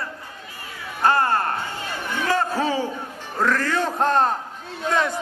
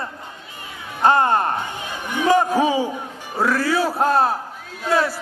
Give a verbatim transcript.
a Machu Rioja.